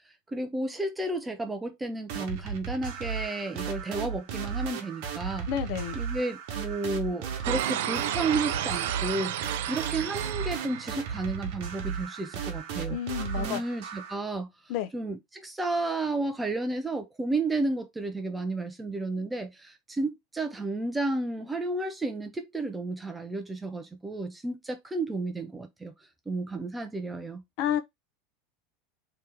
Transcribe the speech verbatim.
그리고 실제로 제가 먹을 때는 그런 간단하게 이걸 데워 먹기만 하면 되니까 네네. 이게 뭐 그렇게 불편하지 않고 이렇게 하는 게 좀 지속 가능한 방법이 될 수 있을 것 같아요. 음 맞아 오늘 제가 네. 좀 식사와 관련해서 고민되는 것들을 되게 많이 말씀드렸는데 진짜 당장 활용할 수 있는 팁들을 너무 잘 알려주셔 가지고 진짜 큰 도움이 된 것 같아요. 너무 감사드려요. 아.